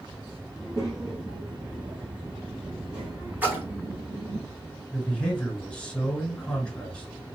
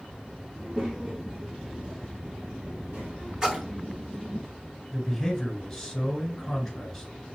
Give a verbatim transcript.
Your behavior was so in contrast